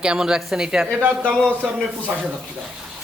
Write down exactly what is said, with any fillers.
কেমন রাখছেন এটা? এটার দাম হচ্ছে আপনার পঁচাশি হাজার টাকা।